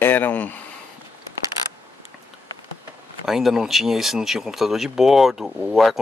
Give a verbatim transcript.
eram... Ainda não tinha esse, não tinha computador de bordo, o ar